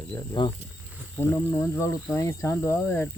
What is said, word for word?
પૂનમનું અંજવાળું તો અહીં સાંધો આવે